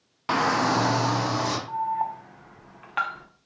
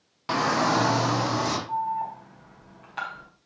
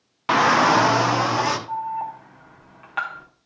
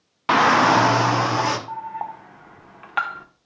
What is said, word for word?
(no speech)